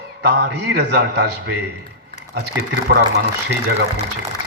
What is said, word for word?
তারই রেজাল্ট আসবে। আজকে ত্রিপুরার মানুষ সেই জায়গা পৌঁছে গেছে।